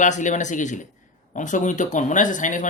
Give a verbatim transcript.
class ইলেভেনে শিখেছিলে অংশগুণিতক কোণ মনে আছে সাইন এক্স